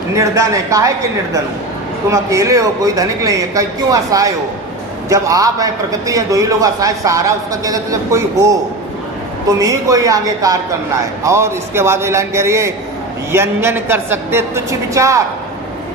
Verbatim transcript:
निर्धन है, काहे के निर्धन हो? तुम अकेले हो, कोई धनिक नहीं है, क्यों असहाय हो? जब आप है, प्रकृति है, दो ही लोग असहाय, सहारा उसका क्या कहते? जब कोई हो तुम ही कोई आगे कार्य करना है। और इसके बाद ये लाइन कह रही है, यंजन कर सकते तुच्छ विचार,